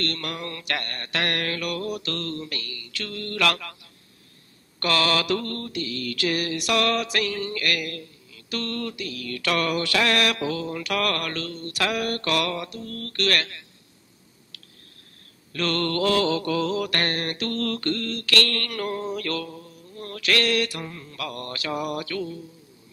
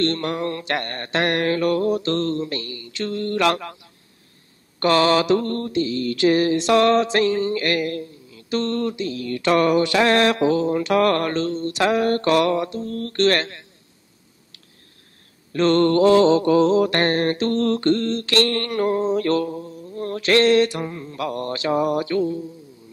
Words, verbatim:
mong trả tay lỗ tu mình chú lòng có tu tỷ chế so chính ê tu tỷ cho sa hồn cho lưu thơ có tu cứ lưu ô cô ta tu cứ kinh nô yo chế thông bỏ cho chú